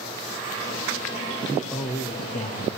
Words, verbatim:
Oh, yeah.